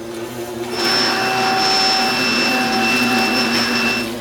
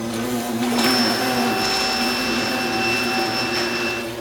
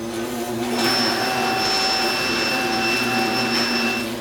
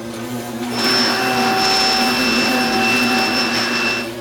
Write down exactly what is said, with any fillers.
(no speech)